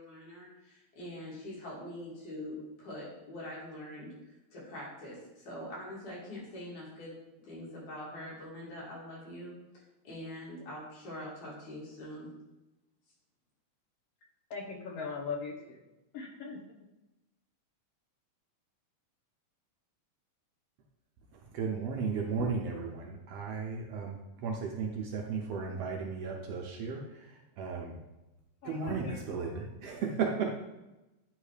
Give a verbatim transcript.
Carolina, and she's helped me to put what I've learned to practice. So honestly, I can't say enough good things about her. Belinda, I love you, and I'm sure I'll talk to you soon. Thank you, Camilla. I love you too. Good morning. Good morning, everyone. I um, want to say thank you, Stephanie, for inviting me up to share. Um, good morning, Miss Belinda.